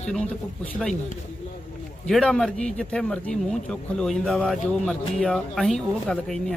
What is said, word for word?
ਨੂੰ ਤੇ ਕੋਈ ਪੁੱਛਦਾ ਹੀ ਨਹੀਂ। ਜਿਹੜਾ ਮਰਜੀ ਜਿੱਥੇ ਮਰਜੀ ਮੂੰਹ ਚੁੱਕ ਖਲੋ ਜਾਂਦਾ ਵਾ, ਜੋ ਮਰਜੀ ਆ ਅਸੀਂ ਉਹ ਗੱਲ ਕਹਿੰਦੇ ਆ।